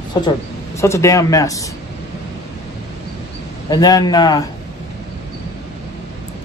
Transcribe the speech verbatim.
Such a such a damn mess. And then uh,